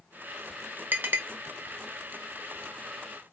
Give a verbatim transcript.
(no speech)